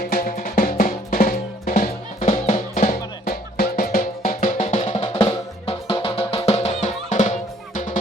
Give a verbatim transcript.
(no speech)